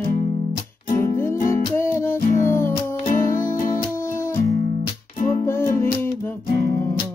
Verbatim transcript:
दिल तेरा जो वो पहली दफा